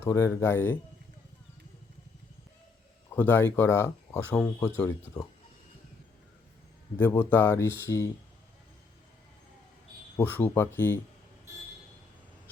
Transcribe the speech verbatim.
পাথরের গায়ে খোদাই করা অসংখ্য চরিত্র, দেবতা, ঋষি, পশু পাখি